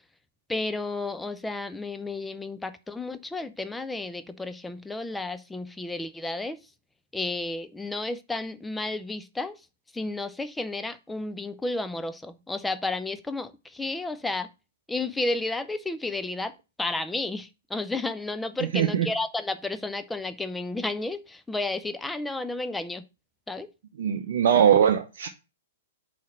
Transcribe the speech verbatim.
Pero, o sea, me, me, me impactó mucho el tema de, de que, por ejemplo, las infidelidades eh, no están mal vistas si no se genera un vínculo amoroso. O sea, para mí es como, ¿qué? O sea, infidelidad es infidelidad para mí. O sea, no, no porque no quiera con la persona con la que me engañes, voy a decir, ah, no, no me engañó, ¿sabes? No, bueno.